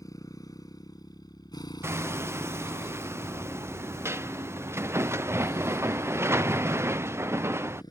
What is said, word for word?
(no speech)